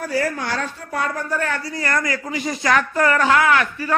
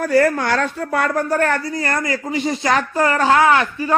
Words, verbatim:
महाराष्ट्र पाटबंधारे अधिनियम एकोणीसशे शहात्तर हा अस्तित्वात